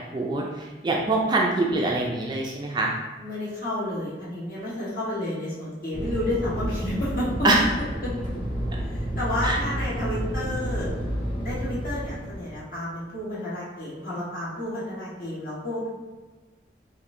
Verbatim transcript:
โอ้โฮอย่างพวกพันทิปหรืออะไรอย่างงี้เลยใช่ไหมคะ? ไม่ได้เข้าเลย พันทิปเนี่ยไม่เคยเข้าไปเลยในโซนเกม ไม่รู้ด้วยซ้ำว่ามีหรือเปล่า แต่ว่าถ้าใน Twitter ใน Twitter เนี่ยส่วนใหญ่จะตามเป็นผู้พัฒนาเกม พอเราตามผู้พัฒนาเกมแล้วพวก